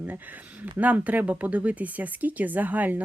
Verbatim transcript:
Нам треба подивитися, скільки загально